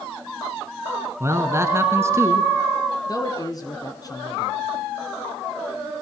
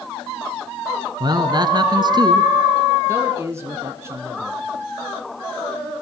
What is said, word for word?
Well, that happens too. Though it is with that child.